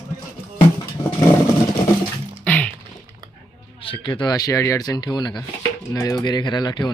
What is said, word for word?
शक्यतो अशी अडी अडचण ठेवू नका. नळे वगैरे घराला ठेवू